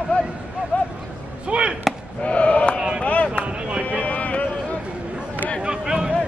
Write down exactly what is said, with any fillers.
Sweet!